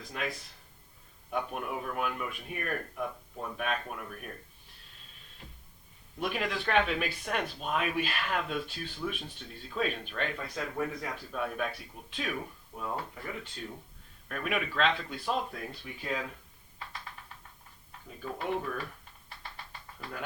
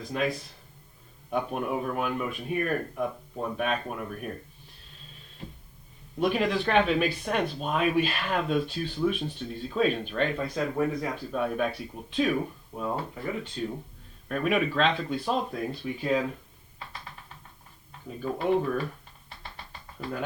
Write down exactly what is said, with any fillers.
It's nice. Up one, over one motion here, up one, back one over here. Looking at this graph, it makes sense why we have those two solutions to these equations, right? If I said when does the absolute value of x equal two, well, if I go to two, right, we know to graphically solve things, we can go over from that